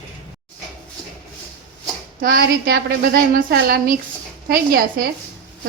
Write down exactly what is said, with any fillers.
તો આ રીતે આપણે બધા મસાલા મિક્સ થઈ ગયા છે. તો